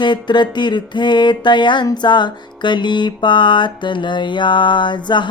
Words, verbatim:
क्षेत्र तीर्थे तयांचा कलिपात लया जहा